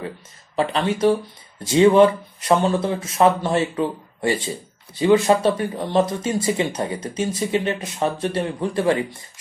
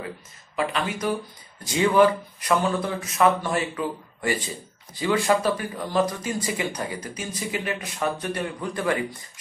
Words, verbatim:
but আমি তো জিভে হওয়ার সামান্যতম একটু স্বাদ না হয় একটু হয়েছে, জিভের স্বাদ তো আপনি মাত্র তিন সেকেন্ড থাকে, তো তিন সেকেন্ডের একটা স্বাদ যদি আমি ভুলতে পারি